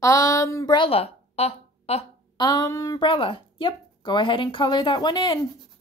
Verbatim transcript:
umbrella, uh, uh, umbrella. Yep, go ahead and color that one in.